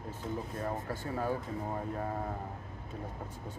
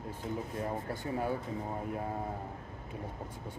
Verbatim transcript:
Esto es lo que ha ocasionado que no haya, que las participaciones